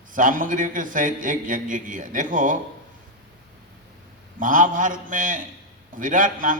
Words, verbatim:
सामग्रियों के सहित एक यज्ञ किया। देखो महाभारत में विराट नाम